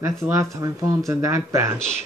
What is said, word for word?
That's the last time my phone's in that batch.